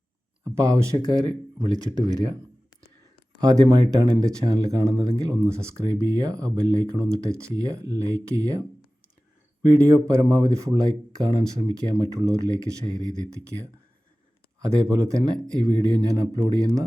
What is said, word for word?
അപ്പോൾ ആവശ്യക്കാർ വിളിച്ചിട്ട് വരിക. ആദ്യമായിട്ടാണ് എൻ്റെ ചാനൽ കാണുന്നതെങ്കിൽ ഒന്ന് സബ്സ്ക്രൈബ് ചെയ്യുക, ബെല്ലൈക്കൺ ഒന്ന് ടച്ച് ചെയ്യുക, ലൈക്ക് ചെയ്യുക, വീഡിയോ പരമാവധി ഫുള്ളായി കാണാൻ ശ്രമിക്കുക, മറ്റുള്ളവരിലേക്ക് ഷെയർ ചെയ്ത് എത്തിക്കുക. അതേപോലെ തന്നെ ഈ വീഡിയോ ഞാൻ അപ്ലോഡ് ചെയ്യുന്ന